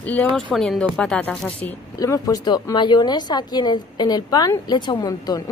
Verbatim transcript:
le vamos poniendo patatas así. Le hemos puesto mayonesa aquí en el, en el pan, le he echado un montón.